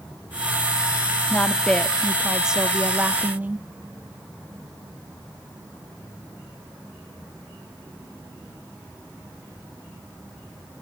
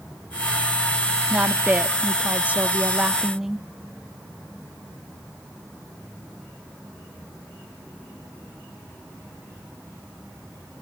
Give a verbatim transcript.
Not a bit, replied Sylvia laughingly.